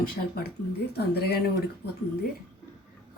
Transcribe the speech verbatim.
నిమిషాలు పడుతుంది, తొందరగానే ఉడికిపోతుంది.